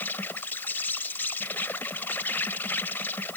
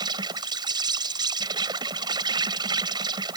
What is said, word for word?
(no speech)